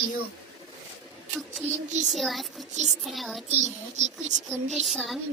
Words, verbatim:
यूं तो फिल्म की शुरुआत कुछ इस तरह होती है कि कुछ गुंडे स्वामी